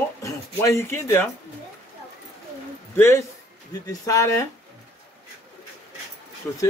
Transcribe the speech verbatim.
When he came there, this he decided to say,